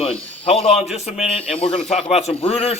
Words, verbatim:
Hold on just a minute and we're going to talk about some brooders.